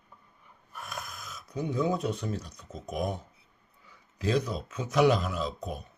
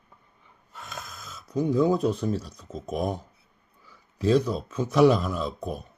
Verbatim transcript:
너무 좋습니다. 두껍고 뒤에도 풍탈락 하나 없고